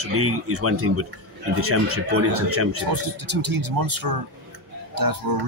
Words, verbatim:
The league is one thing, but in the championship, going into the championship, the two teams in Munster that were